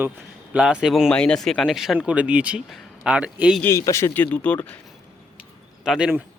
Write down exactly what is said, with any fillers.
Plus এবং মাইনাসকে connection করে দিয়েছি। আর এই যে এই পাশের যে দুটোর তাদের